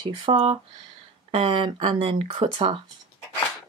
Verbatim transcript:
too far, um, and then cut off